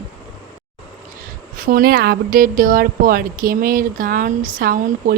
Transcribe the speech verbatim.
ফোনের আপডেট দেওয়ার পর গেমের গান সাউন্ড